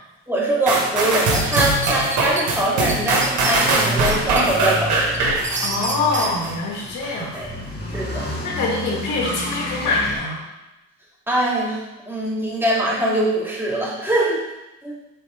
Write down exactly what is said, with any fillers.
我是广州人，他他他是潮汕人，但是他一直都生活在广州。哦，原来是这样。对的。那感觉你们这也是青梅竹马呀。哎，嗯，应该马上就不是了。